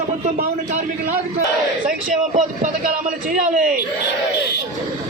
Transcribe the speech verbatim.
ప్రభుత్వం భవన కార్మికుల సంక్షేమ పథకాలు అమలు చేయాలి.